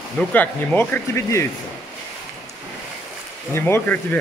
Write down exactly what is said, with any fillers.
Ну как, не мокро тебе, девица? Не мокро тебе?